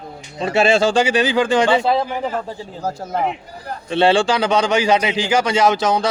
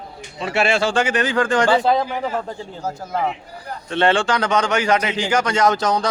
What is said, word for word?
ਹੁਣ ਕਰਿਆ ਸੌਦਾ ਕਿ ਦੇਂਦੀ ਫਿਰਦੇ ਹੋ ਅਜੇ? ਬਸ ਆਇਆ ਮੈਂ ਤਾਂ ਸੌਦਾ ਚੱਲੀ ਜਾਂਦਾ ਚੱਲਾ ਤੇ ਲੈ ਲਓ। ਧੰਨਵਾਦ ਬਾਈ ਸਾਡੇ। ਠੀਕ ਆ ਪੰਜਾਬ ਚ ਆਉਣ ਦਾ।